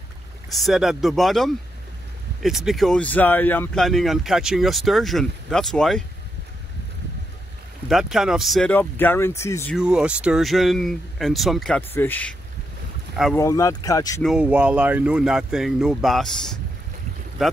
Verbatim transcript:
said at the bottom, it's because I am planning on catching a sturgeon. That's why. That kind of setup guarantees you a sturgeon and some catfish. I will not catch no walleye, no nothing, no bass.